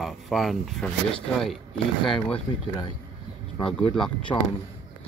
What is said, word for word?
I found from this guy, he came with me today. It's my good luck charm.